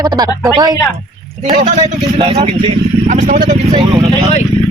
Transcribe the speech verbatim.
Ako tabak to, boy. Ito na itong kinsi lang. Amas na mo na itong kinsi.